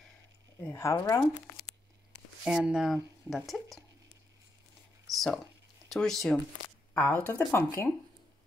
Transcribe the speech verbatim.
uh, half round, and uh, that's it. So to resume, out of the pumpkin,